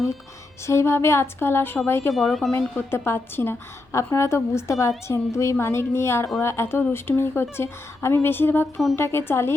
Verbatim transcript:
সেইভাবে আজকাল আর সবাইকে বড় কমেন্ট করতে পারছি না। আপনারা তো বুঝতে পারছেন দুই মানিক নিয়ে আর ওরা এত দুষ্টুমি করছে। আমি বেশিরভাগ ফোনটাকে চালিয়ে